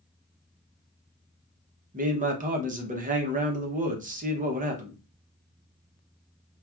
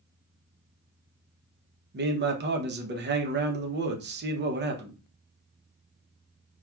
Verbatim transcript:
Me and my partners have been hanging around in the woods, seeing what would happen.